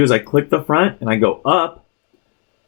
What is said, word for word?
is I click the front and I go up,